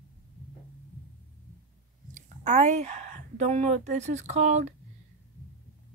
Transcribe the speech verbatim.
I don't know what this is called.